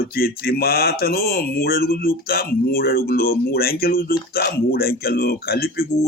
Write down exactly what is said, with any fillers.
మాతను మూడు అడుగులు చూపుతా మూడు అడుగులు మూడు అంకెలు చూపుతా మూడు అంకెలు కలిపి